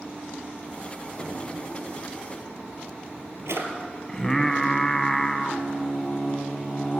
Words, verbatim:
(no speech)